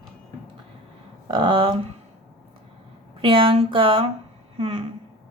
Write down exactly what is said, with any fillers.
Priyanka